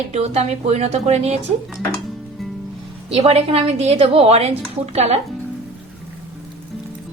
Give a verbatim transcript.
ডোতে আমি পরিণত করে নিয়েছি। এবার এখানে আমি দিয়ে দেবো অরেঞ্জ ফুড কালার।